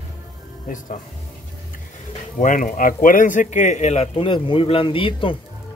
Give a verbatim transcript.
Ahí está. Bueno, acuérdense que el atún es muy blandito.